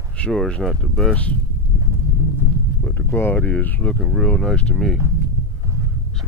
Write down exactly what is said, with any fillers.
Sure, it's not the best, but the quality is looking real nice to me.